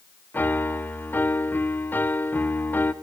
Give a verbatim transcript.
(no speech)